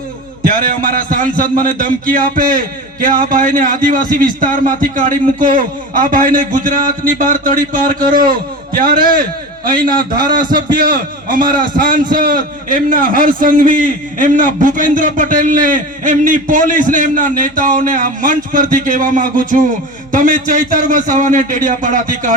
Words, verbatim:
ત્યારે અમારા સાંસદ મને ધમકી આપે કે આ ભાઈને આદિવાસી વિસ્તારમાંથી કાઢી મૂકો, આ ભાઈને ગુજરાતની બહાર તડી પાર કરો, ત્યારે અહીંના ધારાસભ્ય, અમારા સાંસદ, એમના હરસંઘવી, એમના ભૂપેન્દ્ર પટેલને, એમની પોલીસને, એમના નેતાઓને આ મંચ પરથી કહેવા માંગુ છું, તમે ચૈતર વસાવાને ડેડિયાપાડાથી